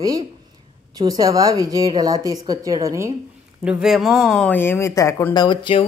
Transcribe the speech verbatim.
చూసావా విజయుడు ఎలా తీసుకొచ్చాడని, నువ్వేమో ఏమీ తేకుండా వచ్చావు.